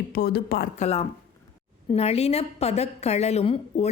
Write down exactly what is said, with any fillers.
இப்போது பார்க்கலாம். நளினப் பதக்கழலும்